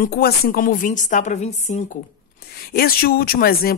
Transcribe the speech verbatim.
assim como vinte está para vinte e cinco. Este último exemplo